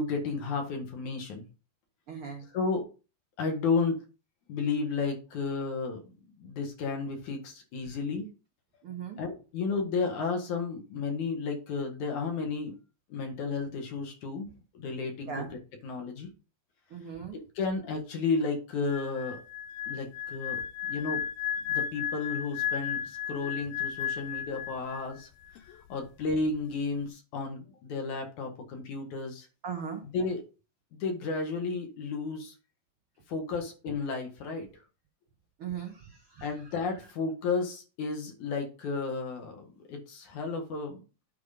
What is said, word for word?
getting half information. Uh-huh. So I don't believe like uh, this can be fixed easily. Mm-hmm. And you know there are some many like uh, there are many mental health issues too relating to Yeah. the technology. It Mm-hmm. can actually like uh, like uh, you know the people who spend scrolling through social media for hours or playing games on their laptop or computers, Uh-huh. they they gradually lose focus in life, right? Mm-hmm. And that focus is like uh, it's hell of a